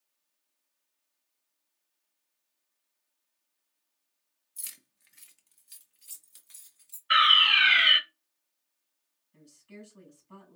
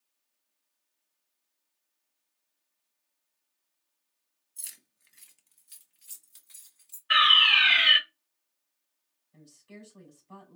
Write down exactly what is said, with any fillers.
I'm scarcely a spot